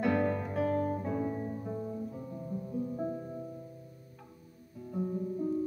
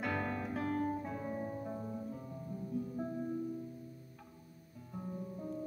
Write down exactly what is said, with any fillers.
(no speech)